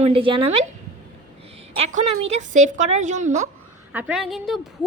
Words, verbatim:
কমেন্টে জানাবেন। এখন আমি এটা সেভ করার জন্য আপনারা কিন্তু